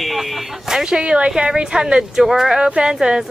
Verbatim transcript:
I'm sure you like it every time the door opens and it's